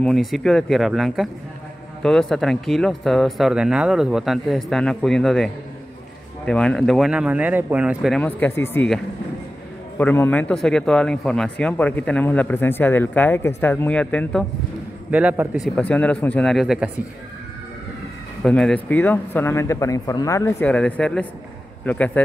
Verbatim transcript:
Municipio de Tierra Blanca, todo está tranquilo, todo está ordenado, los votantes están acudiendo de, de, de buena manera y bueno, esperemos que así siga. Por el momento sería toda la información. Por aquí tenemos la presencia del C A E, que está muy atento de la participación de los funcionarios de casilla. Pues me despido solamente para informarles y agradecerles lo que hasta